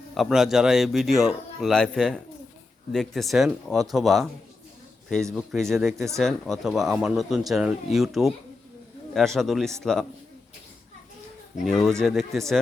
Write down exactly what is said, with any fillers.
আপনারা যারা এই ভিডিও লাইভে দেখতেছেন অথবা ফেসবুক পেজে দেখতেছেন অথবা আমার নতুন চ্যানেল ইউটিউব এরশাদুল ইসলাম নিউজে দেখতেছেন,